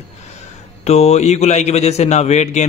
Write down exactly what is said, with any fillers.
तो ई गुलाई की वजह से ना वेट गेन